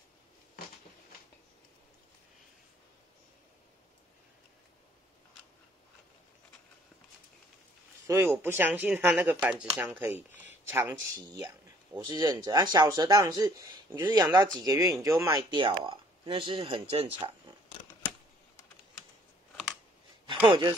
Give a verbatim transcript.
所以我不相信它那个繁殖箱可以长期养，我是认真啊。小蛇当然是你就是养到几个月你就卖掉啊，那是很正常。然后我就